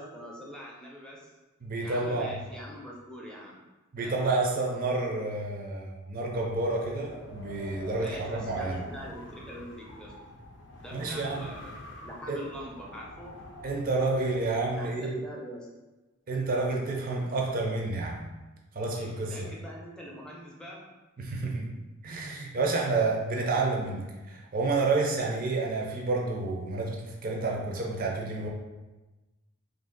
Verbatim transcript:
صلى على النبي بس. يا عم بيطلع ماشي يا عم، مذكور يا عم. بيطلع اصلا نار آه، نار جبارة كده بدرجة ماشي، حرارة بس ده مش معينة. بتاع الالكتريكال روتينج يا اسطى، ده ماشي يا بتاع عم. لحام اللمبه، عارفه؟ انت راجل يا عم، بتاع ايه؟ السجاد يا اسطى. انت راجل تفهم اكتر مني يا عم. خلاص في القصة متاكد دي. بقى ان انت اللي مهندس بقى؟ يا باشا احنا بنتعلم منك. عموما يا ريس، يعني ايه، انا في برضو، بمناسبة انت اتكلمت على الكورسات بتاعت يوديمي